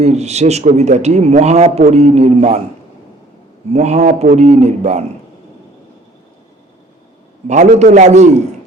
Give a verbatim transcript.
শেষ কবিতাটি মহাপরিনির্বাণ। মহাপরিনির্বাণ। ভালো তো লাগেই,